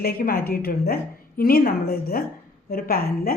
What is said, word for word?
ഇതിലേക്ക് മാറ്റിയിട്ടുണ്ട്. ഇനി നമ്മളിത് ഒരു പാനിൽ